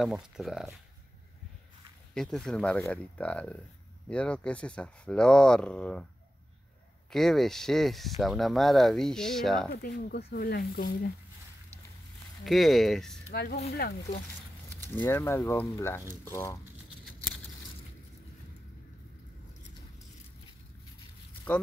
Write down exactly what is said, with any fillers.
Voy a mostrar. Este es el margarital. Mirá lo que es esa flor. ¡Qué belleza! Una maravilla. Y abajo tengo un coso blanco, mirá. ¿Qué es? Malbón blanco. Mirá el malbón blanco.